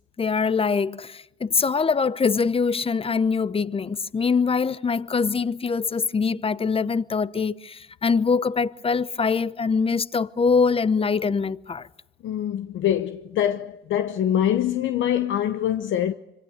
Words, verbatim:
They are like, it's all about resolution and new beginnings. Meanwhile, my cousin feels asleep at eleven thirty and woke up at twelve oh five and missed the whole enlightenment part. Mm, wait, that that reminds me. My aunt once said,